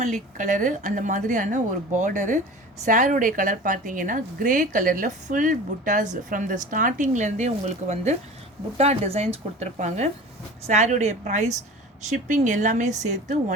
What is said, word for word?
Colour அந்த மாதிரியான ஒரு பார்டரு. சாரியுடைய கலர் பார்த்தீங்கன்னா கிரே கலரில் ஃபுல் புட்டாஸ் ஃப்ரம் த ஸ்டார்டிங்லேருந்தே உங்களுக்கு வந்து புட்டா டிசைன்ஸ் கொடுத்துருப்பாங்க. சாரியுடைய ப்ரைஸ் ஷிப்பிங் எல்லாமே சேர்த்து